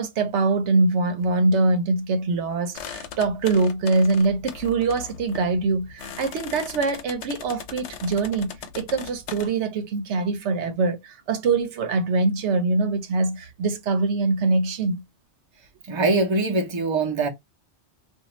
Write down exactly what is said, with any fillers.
Step out and wa- wander and just get lost, talk to locals, and let the curiosity guide you. I think that's where every offbeat journey becomes a story that you can carry forever, a story for adventure, you know, which has discovery and connection. I agree with you on that.